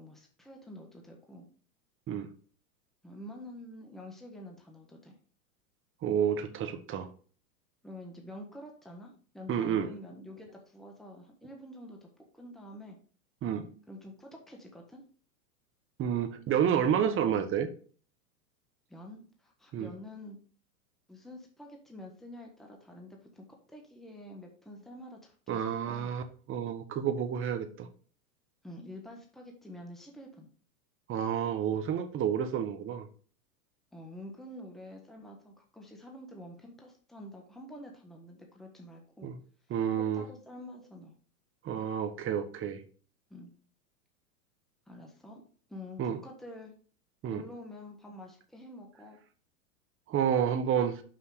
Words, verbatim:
뭐 스프에도 넣어도 되고 음. 웬만한 양식에는 다 넣어도 돼. 오, 좋다, 좋다. 그러면 이제 면 끓었잖아? 면 음, 음, 담근 면 여기에다 부어서 일 분 정도 더 볶은 다음에 음. 그럼 좀 꾸덕해지거든? 음. 면은 얼마나 삶아야 돼? 면? 아, 음. 면은 무슨 스파게티 면 쓰냐에 따라 다른데 보통 껍데기에 몇 분 삶아라 적혀 있을 거야. 아, 어, 그거 보고 해야겠다. 응, 일반 스파게티 면은 십일 분. 아, 오, 생각보다 오래 삶는구나. 어, 은근 오래 삶아서 가끔씩 사람들 원팬 파스타 한다고 한 번에 다 넣는데 그러지 말고 음, 꼭 따로 음, 삶아서 넣어. 아, 오케이, 오케이. 응, 알았어. 응, 음, 조카들 놀러 음. 오면 밥 맛있게 해 먹어. 어, 한번